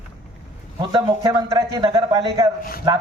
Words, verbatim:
खुद्द मुख्यमंत्र्याची नगरपालिका